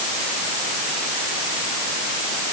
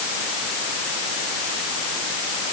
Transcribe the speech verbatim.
(no speech)